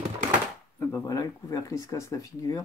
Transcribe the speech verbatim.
Et ben voilà, le couvercle il se casse la figure.